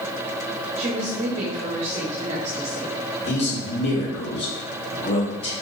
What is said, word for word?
She was leaving for her seat in ecstasy. These miracles wrought